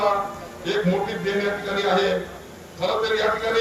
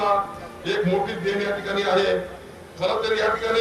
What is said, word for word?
एक मोठी देण या ठिकाणी आहे. खरं तर या ठिकाणी